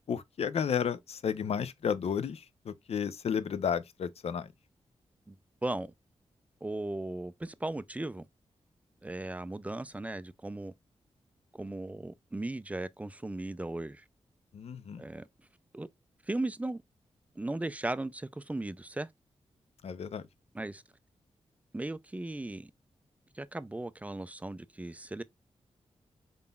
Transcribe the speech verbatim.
Por que a galera segue mais criadores do que celebridades tradicionais? Bom, o principal motivo é a mudança, né, de como como mídia é consumida hoje. Uhum. Eh, o filmes não não deixaram de ser consumidos, certo? É verdade. Mas meio que que acabou aquela noção de que cele